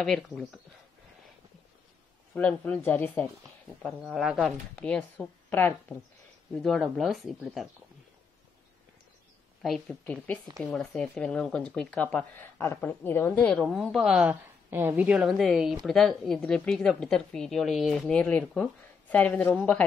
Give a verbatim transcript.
இருக்கு உங்களுக்கு full and full zari sorry பாருங்க அழகா இருக்கு அப்படியே சூப்பரா இருக்கு பாருங்க இதோட ப்ளவுஸ் இப்படி தான் இருக்கும் five fifty rupees ஷிப்பிங் கூட சேர்த்து வேணுங்க கொஞ்சம் குயிக்கா ஆர்டர் பண்ணி இத வந்து ரொம்ப வீடியோல வந்து இப்படி தான் இதுல எப்படி இருக்குது அப்படி தான் வீடியோல நேர்ல இருக்கும் சாரி வந்து ரொம்ப